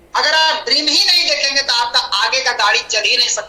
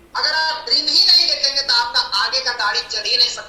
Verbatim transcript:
अगर आप ड्रीम ही नहीं देखेंगे तो आपका आगे का गाड़ी चल ही नहीं सकता।